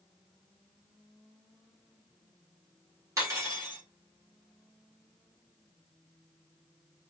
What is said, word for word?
(no speech)